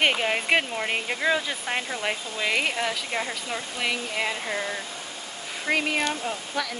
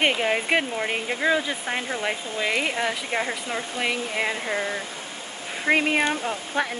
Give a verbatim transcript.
Hey guys, good morning. Your girl just signed her life away. Uh, she got her snorkeling and her premium, oh, platinum.